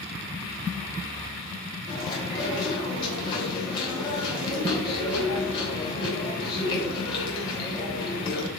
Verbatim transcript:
(no speech)